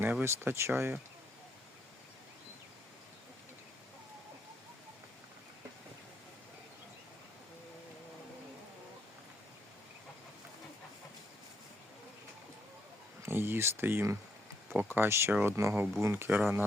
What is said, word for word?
не вистачає. Їсти їм поки ще одного бункера на